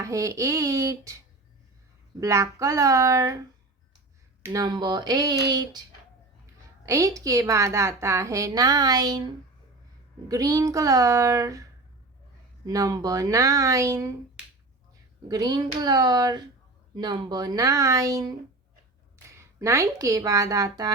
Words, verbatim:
आहे eight, black colour, number eight. Eight के बाद आता है nine, green colour, number nine, green colour, number nine. Nine के बाद आता